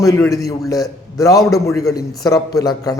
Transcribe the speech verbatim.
எഴുதியுள்ள திராவிட மொழிகளின் சிறப்பு இலக்கணம்